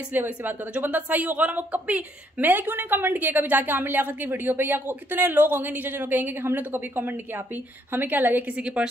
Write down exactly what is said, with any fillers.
इसलिए वैसे बात करता है। जो बंदा सही होगा ना वो कभी, मैंने क्यों नहीं कमेंट किया कभी जाके आमिर लियाकत की वीडियो पे, या कितने लोग होंगे नीचे जो कहेंगे कि हमने तो कभी कमेंट नहीं किया, आप ही हमें क्या लगे किसी की